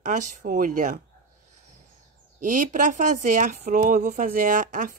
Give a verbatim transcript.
as folhas. E para fazer a flor, eu vou fazer a, a